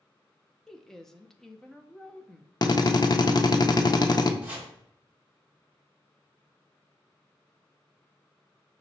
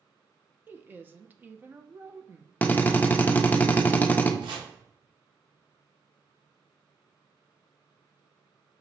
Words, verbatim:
He isn't even a rodent.